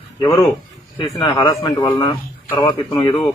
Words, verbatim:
ఎవరో చేసిన హరాస్మెంట్ వలన తర్వాత ఇతను ఏదో